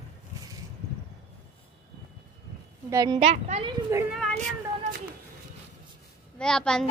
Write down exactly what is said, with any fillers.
डंडा भिड़ने वाली हम दोनों की वे अपन